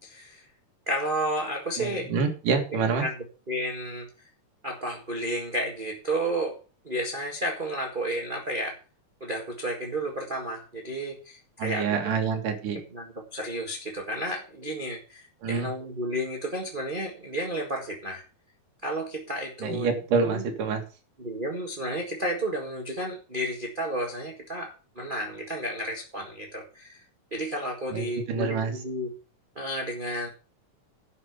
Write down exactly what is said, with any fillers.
Kalau aku sih Mhm, iya gimana, Mas? ngadepin, apa, bullying kayak gitu, biasanya sih aku ngelakuin, apa ya, udah aku cuekin dulu pertama. Jadi Oh kayak iya, aku tuh ah, yang tadi. nganggep serius gitu. Karena gini, yang Mmm. namanya bullying itu kan sebenarnya dia ngelempar fitnah. Kalau kita itu Nah iya betul, diem Mas, itu, Mas. diem, sebenarnya kita itu udah menunjukkan diri kita bahwasanya kita menang, kita nggak ngerespon gitu. Jadi kalau aku Mhm, bener, dibully Mas. dulu heeh, dengan